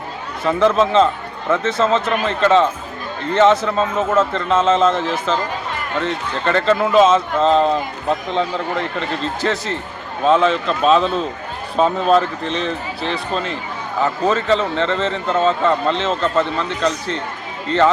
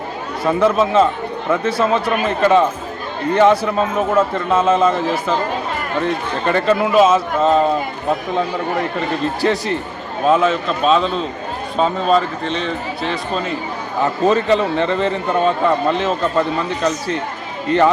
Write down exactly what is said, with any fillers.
సందర్భంగా ప్రతి సంవత్సరం ఇక్కడ ఈ ఆశ్రమంలో కూడా తిరునాళ్ళలాగా చేస్తారు. మరి ఎక్కడెక్కడి నుండో భక్తులందరూ కూడా ఇక్కడికి విచ్చేసి వాళ్ళ యొక్క బాధలు స్వామివారికి తెలియ చేసుకొని ఆ కోరికలు నెరవేరిన తర్వాత మళ్ళీ ఒక పది మంది కలిసి ఈ